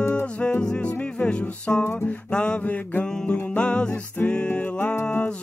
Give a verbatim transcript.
Às vezes me vejo só, navegando nas estrelas.